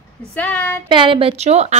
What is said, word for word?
ज़ात। प्यारे बच्चों,